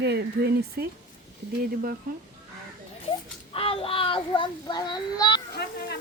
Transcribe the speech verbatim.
ধুয়ে নিছি, দিয়ে দিব এখন। আল্লাহু আকবার। আল্লাহ